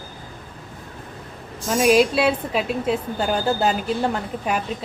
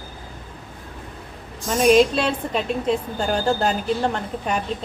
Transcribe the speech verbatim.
మనం eight layers cutting చేసిన తర్వాత దాని కింద మనకి ఫ్యాబ్రిక్